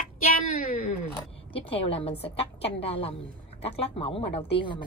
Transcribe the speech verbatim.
chanh. Tiếp theo là mình sẽ cắt chanh ra làm cắt lát mỏng, mà đầu tiên là mình